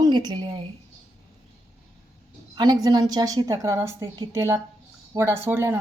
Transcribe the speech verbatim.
घेतलेली आहे. अनेक जणांची अशी तक्रार असते की तेलात वडा सोडल्यानंतर